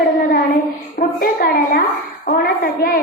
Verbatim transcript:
മുട്ടക്കടല ഓണസദ്യ